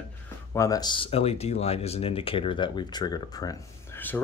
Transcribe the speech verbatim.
Well, that L E D light is an indicator that we've triggered a print.